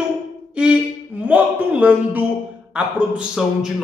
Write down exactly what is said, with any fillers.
e modulando a produção de